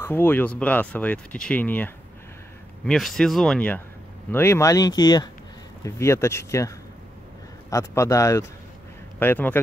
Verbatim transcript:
хвою сбрасывает в течение межсезонья. Ну и маленькие веточки отпадают. Поэтому,